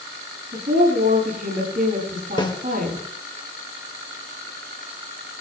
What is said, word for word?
Before war became a thing of the sci-fi.